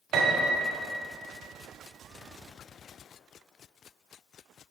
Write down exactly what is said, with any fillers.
(no speech)